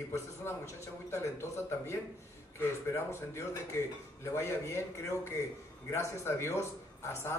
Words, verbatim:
Y pues es una muchacha muy talentosa también, que esperamos en Dios de que le vaya bien. Creo que gracias a Dios a Sandra